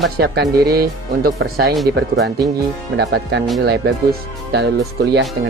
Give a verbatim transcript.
Persiapkan diri untuk bersaing di perguruan tinggi, mendapatkan nilai bagus, dan lulus kuliah dengan